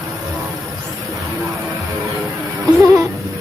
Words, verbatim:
(no speech)